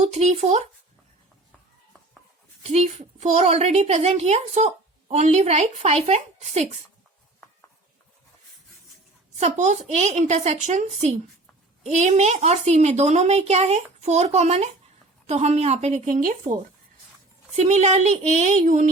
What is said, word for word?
three, four. three, four already present here. So only write five and six. Suppose A intersection C. A में और C में दोनों में क्या है? four कॉमन है, तो हम यहाँ पे लिखेंगे four. Similarly A union